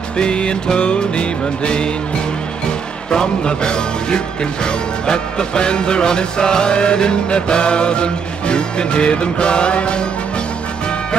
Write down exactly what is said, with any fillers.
Being Tony Mundine. From the bell you can tell that the fans are on his side. In a thousand you can hear them cry.